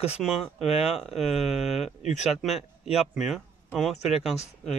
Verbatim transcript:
kısma veya e, yükseltme yapmıyor. Ama frekans e,